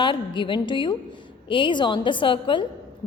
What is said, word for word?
are given to you. A is on the circle,